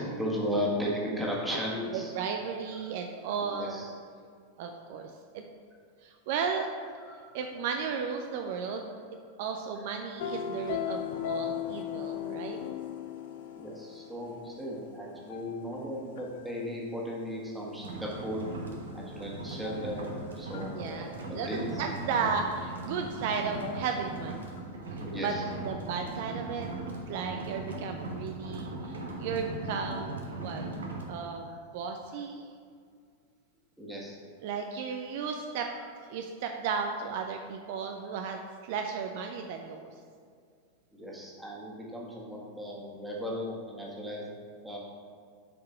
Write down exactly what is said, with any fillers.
Those who are taking The corruptions. bribery and all, Yes. of course. It well, if money rules the world, it also money is the root of all evil, right? Yes. So still, actually, not only the daily important needs comes the food, actually the shelter. So Yes, the that's things. that's the good side of having money. But Yes. the bad side of it, it's like you're become really, you're become what, um, bossy. Yes. Like you, you step, you step down to other people who has lesser money than yours. Yes. And become somewhat uh, rebel and as well as uh,